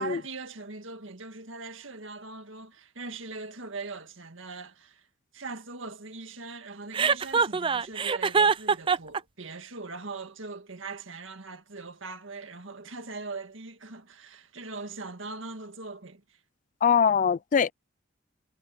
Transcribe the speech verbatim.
他的第一个成名作品就是他在社交当中认识了一个特别有钱的萨斯沃斯医生，然后那个医生请他设计了一个自己的别墅，然后就给他钱让他自由发挥，然后他才有了第一个这种响当当的作品。哦，对，